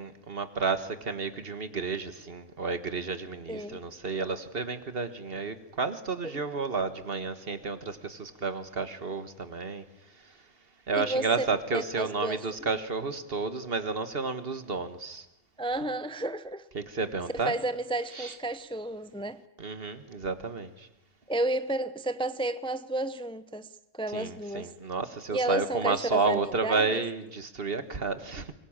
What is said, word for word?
uma praça que é meio que de uma igreja, assim, ou a igreja administra, Sei. não sei, e ela é super bem cuidadinha. E quase todo dia eu vou lá de manhã, assim, aí tem outras pessoas que levam os cachorros também. Eu E acho você engraçado que eu sei o nome dos gostou? cachorros todos, mas eu não sei o nome dos donos. Aham. O que que você ia Você perguntar? faz amizade com os cachorros, né? Uhum, exatamente. Eu ia per... Você passeia com as duas juntas, com elas Sim, sim. duas. Nossa, se eu E elas saio com são uma só, a cachorras outra amigáveis? vai destruir a casa.